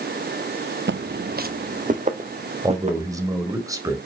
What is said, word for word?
although he's no Rick Strick.